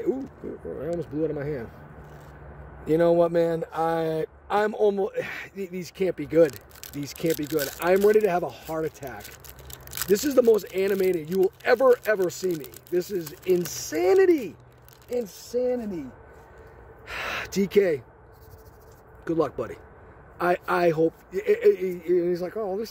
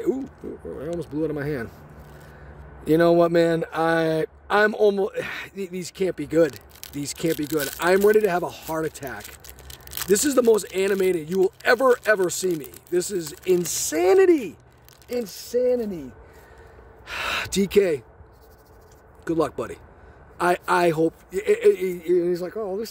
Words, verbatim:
Ooh, I almost blew it out of my hand. You know what, man? I, I'm almost, these can't be good. These can't be good. I'm ready to have a heart attack. This is the most animated you will ever, ever see me. This is insanity. Insanity. D K, good luck, buddy. I, I hope, he's like, oh, this